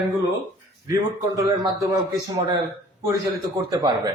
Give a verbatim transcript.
গুলো রিমোট কন্ট্রোলের মাধ্যমেও কিছু মডেল পরিচালিত করতে পারবেন।